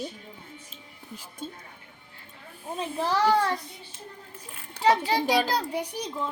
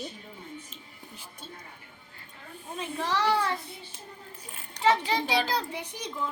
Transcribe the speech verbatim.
মিষ্টি। ও মাই গড, এটা বেশি গরম।